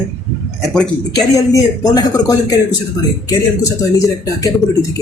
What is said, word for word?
এরপরে কি ক্যারিয়ার নিয়ে পড়ালেখা করে কয়জন ক্যারিয়ার গোছাতে পারে? ক্যারিয়ার গোছাতে হয় নিজের একটা ক্যাপাবিলিটি থেকে।